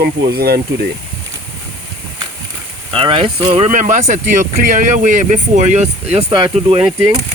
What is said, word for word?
composing on today. Alright, so remember I said to you, clear your way before you, you start to do anything.